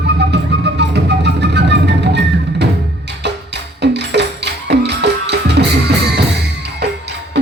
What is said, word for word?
(no speech)